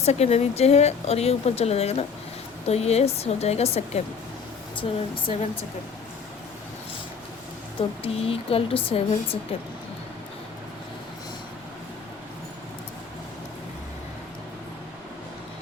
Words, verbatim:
Second नीचे है और ये ऊपर चला जाएगा ना, तो ये हो जाएगा सेकेंड, सेवन सेकेंड। तो T equal to seven second.